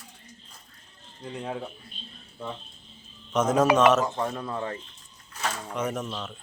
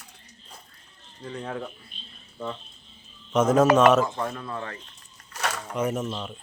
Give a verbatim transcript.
ഇതിൽ ഞാൻ എടുക്കാം. പതിനൊന്നാറ് പതിനൊന്നാറായി പതിനൊന്നാറ്